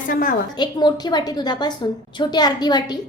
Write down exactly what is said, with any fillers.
असा मावा, एक मोठी वाटी दुधापासून छोटी अर्धी वाटी